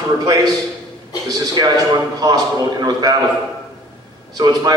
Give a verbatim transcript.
to replace the Saskatchewan Hospital in North Battleford. So it's my